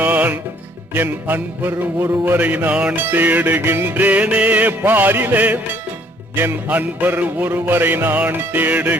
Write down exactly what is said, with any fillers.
என் அன்பர் ஒருவரை நான் தேடுகின்றேனே பாரிலே, என் அன்பர் ஒருவரை நான் தேடு